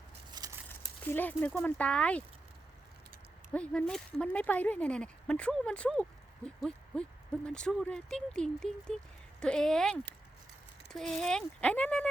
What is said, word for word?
ทีแรกนึกว่ามันตายเฮ้ยมันไม่มันไม่ไปด้วยเนี่ยเนี่ยมันสู้มันสู้อุ้ยอุ้ยอุ้ยอุ้ยมันสู้เลยติ้งติ้งติ้งติ้งตัวเองตัวเองไอ้นั่นนั่น